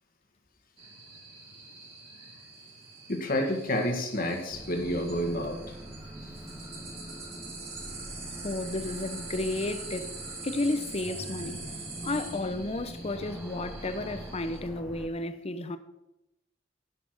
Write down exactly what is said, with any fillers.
You try to carry snacks when you're going out. Oh, this is a great tip. It really saves money. I almost purchase whatever I find it in the way when I feel hungry.